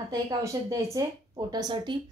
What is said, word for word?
आता एक औषध द्यायचे पोटासाठी.